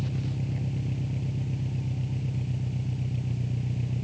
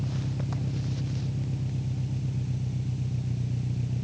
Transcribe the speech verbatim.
(no speech)